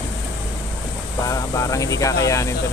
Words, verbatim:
Parang hindi kakayanin ito.